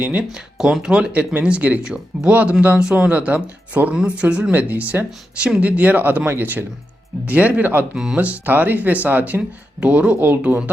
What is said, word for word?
kontrol etmeniz gerekiyor. Bu adımdan sonra da sorununuz çözülmediyse şimdi diğer adıma geçelim. Diğer bir adımımız tarih ve saatin doğru olduğunda